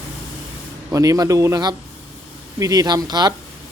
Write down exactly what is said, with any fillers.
วันนี้มาดูนะครับวิธีทำคัส